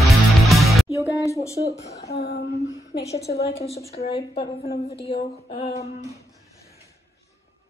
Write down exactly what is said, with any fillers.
Yo guys, what's up? Um, make sure to like and subscribe. Back with another video. Um,